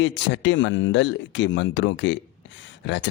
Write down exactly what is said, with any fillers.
ये छठे मंडल के मंत्रों के रचना